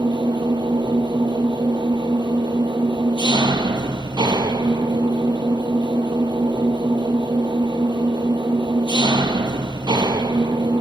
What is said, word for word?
(no speech)